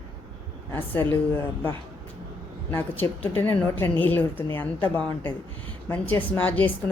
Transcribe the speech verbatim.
అసలు అబ్బా నాకు చెప్తుంటేనే నోట్లో నీళ్ళు ఊరుతున్నాయి, అంత బాగుంటుంది. మంచిగా స్మాష్ చేసుకున్న